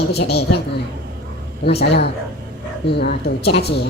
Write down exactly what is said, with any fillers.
cái chuyện này theo mà nó sợ rồi, ừ, tụi chết đã chỉ